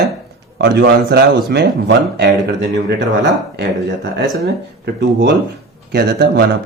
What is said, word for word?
और जो आंसर आया उसमें वन ऐड कर दे, न्यूमरेटर वाला ऐड हो जाता है ऐसे में, तो टू होल क्या जाता है वन